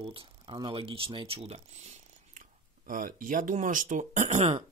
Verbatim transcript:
вот аналогичное чудо. Я думаю, что